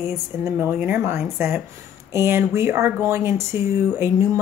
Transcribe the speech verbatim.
in the Millionaire Mindset, and we are going into a new month.